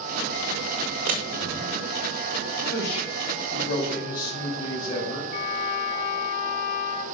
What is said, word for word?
Push. He broke it as smoothly as ever.